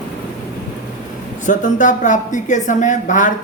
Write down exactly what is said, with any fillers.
स्वतंत्रता प्राप्ति के समय भारत